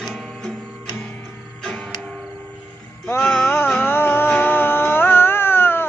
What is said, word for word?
Ah